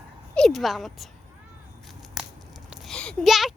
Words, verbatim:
И двамата. Бях